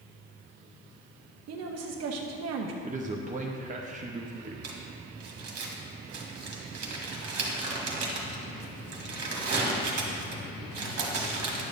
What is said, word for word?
You know, Missus Gushing to Andrew. It is a blank half sheet of paper.